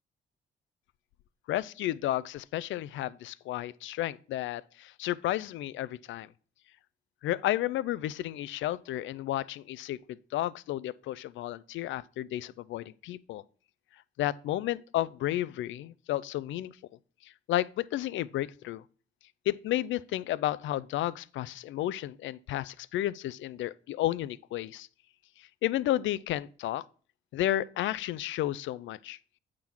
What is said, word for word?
Rescue dogs especially have this quiet strength that surprises me every time. Re- I remember visiting a shelter and watching a sacred dog slowly approach a volunteer after days of avoiding people. That moment of bravery felt so meaningful, like witnessing a breakthrough. It made me think about how dogs process emotion and past experiences in their own unique ways. Even though they can't talk, their actions show so much.